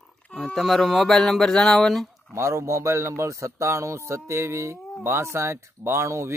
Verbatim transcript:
તમારો mobile number જણાવો ને. મારો મોબાઈલ નંબર સત્તાણું સત્યાવીસ બાસઠ બાણું